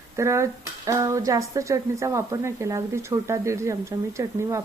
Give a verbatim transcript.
तर जास्त चटणीचा वापर नाही केला, अगदी छोटा दीड चमचा मी चटणी वापर